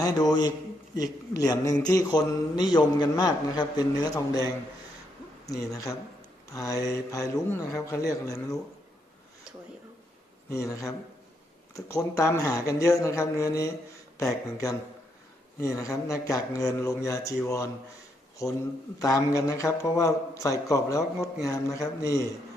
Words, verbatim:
ให้ดูอีกอีกเหรียญหนึ่งที่คนนิยมกันมากนะครับเป็นเนื้อทองแดงนี่นะครับพายพายลุ้งนะครับเขาเรียกอะไรไม่รู้นี่นะครับคนตามหากันเยอะนะครับเนื้อนี้แปลกเหมือนกันนี่นะครับหน้ากากเงินลงยาจีวรคนตามกันนะครับเพราะว่าใส่กรอบแล้วงดงามนะครับนี่